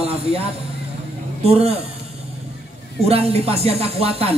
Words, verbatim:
walafiat tur urang dipasihan kekuatan